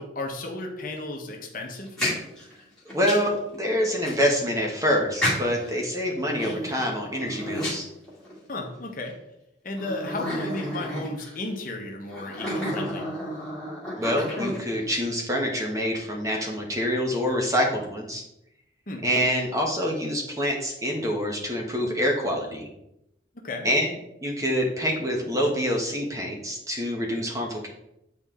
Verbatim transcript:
Are solar panels expensive? Well, there's an investment at first, but they save money over time on energy bills. Huh, okay. And uh, how can I make my home's interior more eco-friendly? Well, you could choose furniture made from natural materials or recycled ones, Hmm, and also use plants indoors to improve air quality. okay. And you could paint with low V O C paints to reduce harmful